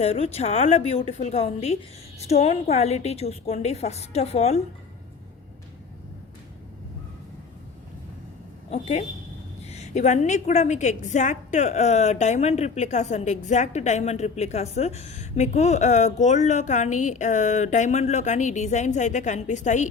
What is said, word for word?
చాలా బ్యూటిఫుల్గా ఉంది. స్టోన్ క్వాలిటీ చూసుకోండి. ఫస్ట్ ఆఫ్ ఆల్ ఓకే, ఇవన్నీ కూడా మీకు ఎగ్జాక్ట్ డైమండ్ రిప్లికాస్ అండి. ఎగ్జాక్ట్ డైమండ్ రిప్లికాస్ మీకు గోల్డ్లో కానీ డైమండ్లో కానీ ఈ డిజైన్స్ అయితే కనిపిస్తాయి.